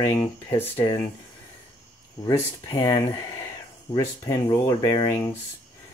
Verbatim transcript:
ring, piston, wrist pin, wrist pin roller bearings,